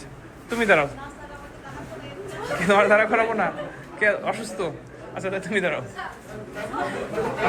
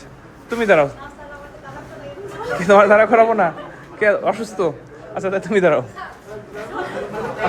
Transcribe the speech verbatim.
তুমি দাঁড়াও, তোমার দাঁড়া করাবো না, কে অসুস্থ? আচ্ছা তুমি দাঁড়াও।